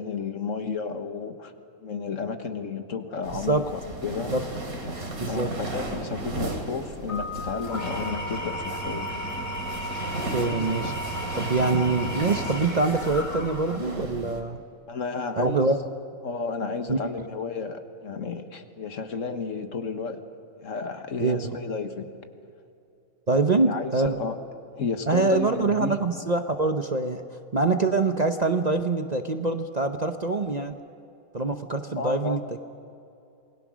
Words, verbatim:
المية أو من الأماكن اللي بتبقى بالظبط عميقة كده. بالظبط أنا بالظبط بخاف مثلا من الخوف إنك تتعلم أو إنك تبدأ في الحروب. اوكي ماشي. طب يعني ماشي، طب انت عندك هوايات تانية برضو ولا أنا او عايز هوايات؟ آه أنا عايز مم. أتعلم هواية يعني هي شغلاني طول الوقت. ه- هي ايه سكاي دايفنج. يعني دايفنج؟ عايز آه. آه هي سكاي هي برضه دايفنج ليها علاقة دي. بالسباحة برضه شوية. معنى كده انك عايز تتعلم دايفنج، انت اكيد برضه بتع- بتعرف تعوم يعني، طالما فكرت في الدايفنج آه انت.